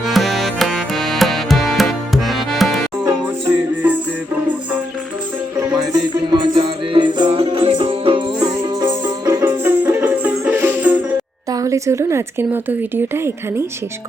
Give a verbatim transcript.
তাহলে চলুন আজকের মতো ভিডিওটা এখানেই শেষ করি।